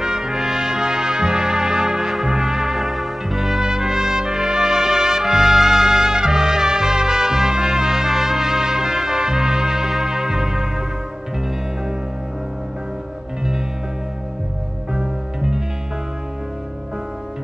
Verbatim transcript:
(no speech)